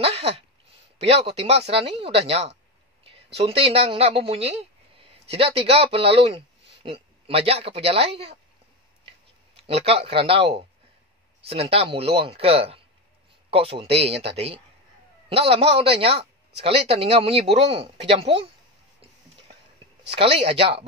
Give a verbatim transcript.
Nah, pihak kau timbang serani udahnya. Sunti nang nak memunyi. Sidak tiga penlalu majak ke pejalai. Ngelekak kerandau. Senentang muluang ke kok sunti yang tadi. Nak lama udahnya. Sekali tandingan munyi burung ke jampung. Sekali aja.